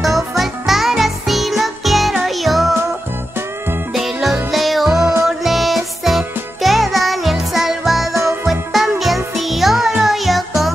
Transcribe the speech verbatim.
No faltar así lo quiero yo. De los leones sé que Daniel Salvador fue también si oro yo con